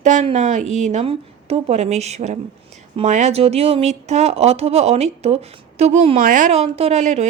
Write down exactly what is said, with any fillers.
তার না ইনম তু পরমেশ্বরম। মায়া যদিও মিথ্যা অথবা অনিত্য, তবু মায়ার অন্তরালে রয়েছে